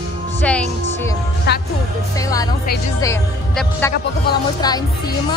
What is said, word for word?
Gente, tá tudo, sei lá, não sei dizer. Daqui a pouco eu vou lá mostrar em cima.